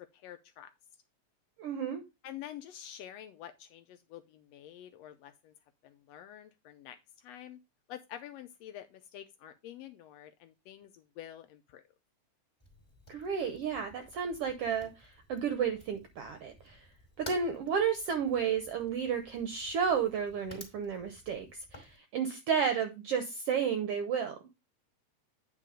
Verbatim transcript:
repair trust. Mhm. And then just sharing what changes will be made or lessons have been learned for next time lets everyone see that mistakes aren't being ignored and things will improve. Great. Yeah, that sounds like a a good way to think about it. But then what are some ways a leader can show they're learning from their mistakes instead of just saying they will?